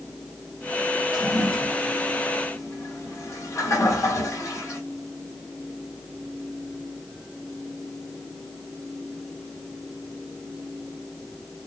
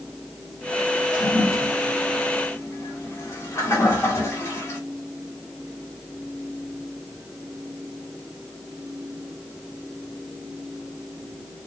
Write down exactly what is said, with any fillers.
(no speech)